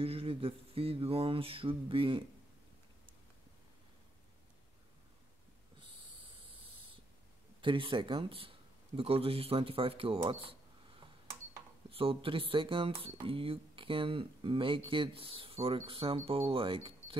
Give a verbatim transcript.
Usually the feed one should be three seconds because this is twenty-five kilowatts. So three seconds, you can make it, for example, like